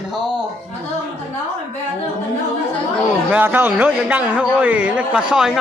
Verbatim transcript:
Về không nước cho nhăng ôi lấy quả soi